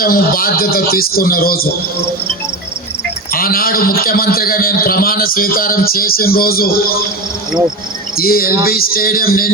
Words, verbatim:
బాధ్యత తీసుకున్న రోజు, ఆనాడు ముఖ్యమంత్రిగా నేను ప్రమాణ స్వీకారం చేసిన రోజు ఈ ఎల్బీ స్టేడియం